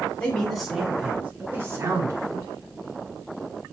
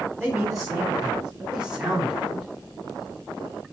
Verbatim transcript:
They mean the same things, but they sound different.